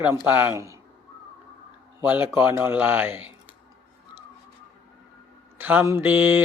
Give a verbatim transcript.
ลำปางวรรณกรออนไลน์ทำดี